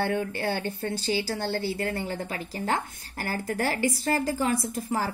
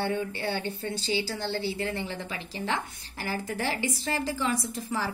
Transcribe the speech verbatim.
ഒരു ഡിഫറൻഷിയേറ്റ് എന്നുള്ള രീതിയിൽ നിങ്ങളത് പഠിക്കേണ്ട. അടുത്തത് describe the concept off mark